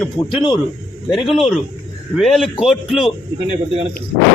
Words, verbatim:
పుట్టినూరు, పెరుగునూరు వేలు కోట్లు